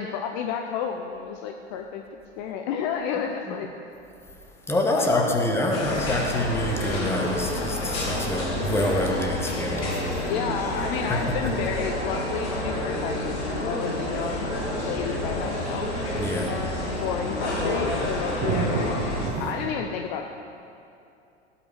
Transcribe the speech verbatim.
brought me back home. It was like perfect experience. It was just like. Oh, that's actually that, that's actually really good. That was just such a well-rounded experience. Yeah, I mean, I've been very lucky because I just really know places I don't know. Yeah. Boring countries. I didn't even think about